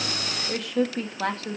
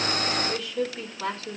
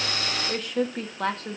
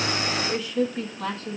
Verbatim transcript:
It should be flashes.